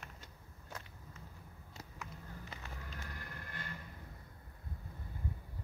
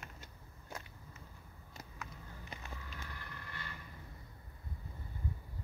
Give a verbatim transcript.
(no speech)